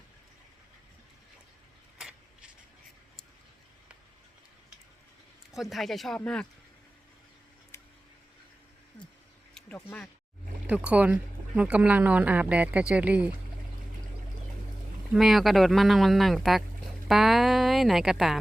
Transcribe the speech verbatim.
คนไทยจะชอบมากดกมากทุกคนหนูกำลังนอนอาบแดดกับเจอรี่แมวกระโดดมานั่งมันนั่งตักไปไหนก็ตาม